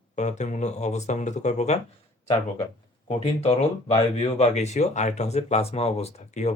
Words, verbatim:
পদার্থের মূল অবস্থা মূলত কয় প্রকার? চার প্রকার। কঠিন, তরল, বায়বীয় বা গ্যাসীয়, আরেকটা হচ্ছে প্লাজমা অবস্থা। কি